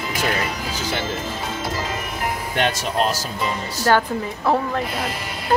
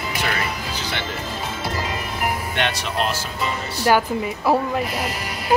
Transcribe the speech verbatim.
Alright, let's just end it. That's an awesome bonus. That's amazing. Oh my god.